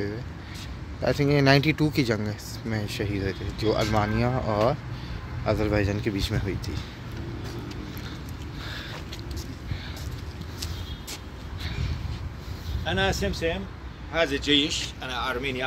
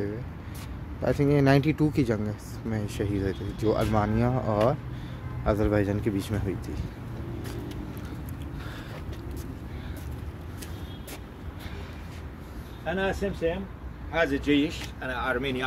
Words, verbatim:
I think ये ninety two की जंग में शहीद हुए थे, जो अल्बानिया और अज़रबैजान के बीच में हुई थी। أنا سمسم، هذا جيش، أنا أرمينيا।